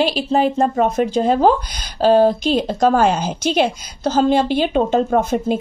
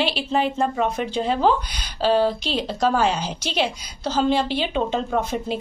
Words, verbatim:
इतना इतना प्रॉफिट जो है वो आ, की कमाया है। ठीक है, तो हमने अभी ये टोटल प्रॉफिट